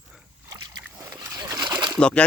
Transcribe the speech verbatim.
ดอกใหญ่